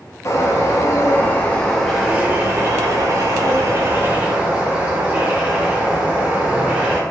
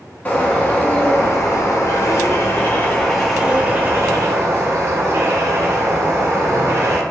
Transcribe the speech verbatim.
(no speech)